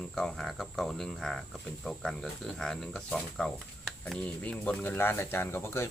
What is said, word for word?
เก้าหากับเก้าหนึ่งหาก็เป็นตัวกันก็คือหาหนึ่งกับสองเก้าอันนี้วิ่งบนเงินล้านอาจารย์ก็บ่เคย